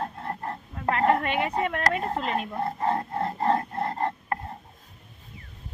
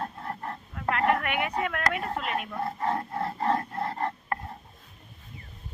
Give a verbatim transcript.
বাটা হয়ে গেছে, এবার আমি এটা তুলে নিব।